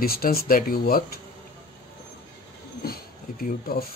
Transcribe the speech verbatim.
distance that you worked. If you of